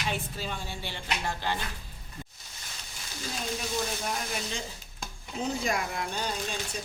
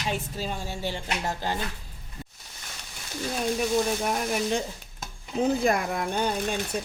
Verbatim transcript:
Ice cream അങ്ങനെ എന്തെങ്കിലുമൊക്കെ ഉണ്ടാക്കാൻ. പിന്നെ അതിൻ്റെ കൂടെ ഇതാ രണ്ട് മൂന്ന് ജാറാണ്, അതിനനുസരിച്ച്